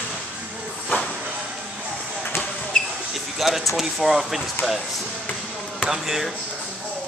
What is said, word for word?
If you got a twenty-four hour fitness pass, come here.